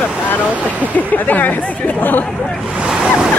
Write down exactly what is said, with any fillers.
Battle. I think I was too long.